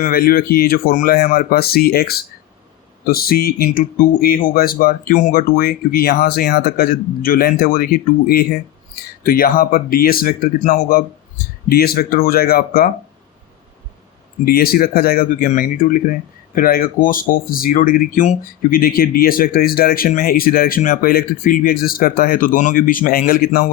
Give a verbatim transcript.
Value रखी, ये जो फॉर्मूला है हमारे पास सी एक्स, तो c इंटू टू ए होगा इस बार। क्यों होगा टू ए? क्योंकि यहाँ से यहाँ तक का जो लेंथ है वो देखिए टू ए है। तो यहाँ पर डी एस वेक्टर कितना होगा? डी एस वेक्टर हो जाएगा आपका, डी एस ही रखा जाएगा क्योंकि हम मैग्नीट्यूड लिख रहे हैं। फिर आएगा कोस ऑफ जीरो डिग्री। क्यों? क्योंकि देखिए डी एस वेक्टर इस डायरेक्शन में है, इसी डायरेक्शन में आपका इलेक्ट्रिक फील्ड भी एग्जिस्ट करता है, तो दोनों के बीच में एंगल कितना हुआ?